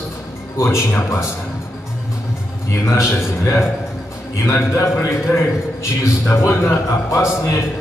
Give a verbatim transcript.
очень опасно. И наша Земля иногда пролетает через довольно опасные